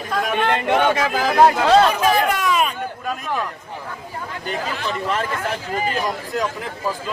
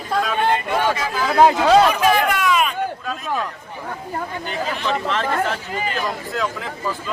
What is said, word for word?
लेकिन परिवार के साथ जो भी हमसे अपने